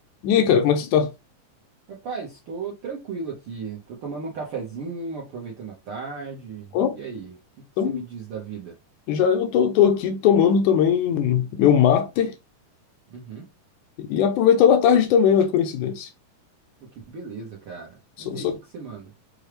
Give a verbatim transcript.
E aí, cara, como é que você tá? Rapaz, estou tranquilo aqui. Tô tomando um cafezinho, aproveitando a tarde. Ó, E aí, o que que você então, me diz da vida? já eu tô, tô aqui tomando também meu mate Uhum. e aproveitando a tarde também, na coincidência. Pô, que beleza, cara. Mas Só, e aí, o que só, que você manda?